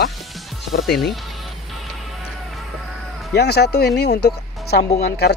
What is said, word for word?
seperti ini. Yang satu ini untuk sambungan karet